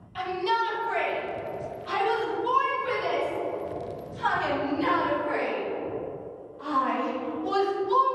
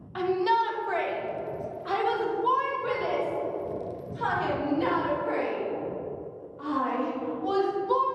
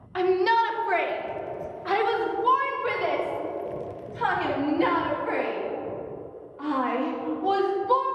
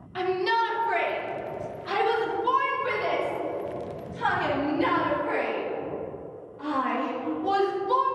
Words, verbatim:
I'm not afraid. I was born for this. I am not afraid. I was born